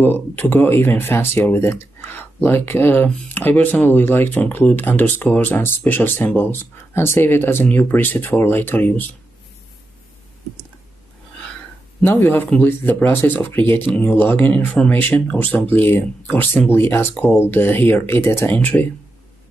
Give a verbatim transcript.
to go even fancier with it. Like, uh, I personally like to include underscores and special symbols and save it as a new preset for later use. Now you have completed the process of creating new login information, or simply or simply as called uh, here a data entry.